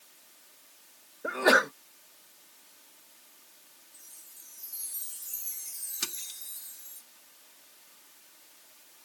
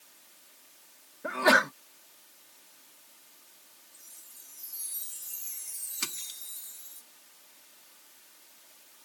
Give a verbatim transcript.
(no speech)